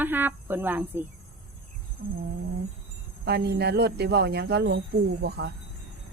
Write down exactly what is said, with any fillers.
ฮับเพิ่นวางสิอ๋อตอนนี้นะรถได้เว้าหยังก็หลวงปู่บ่คะ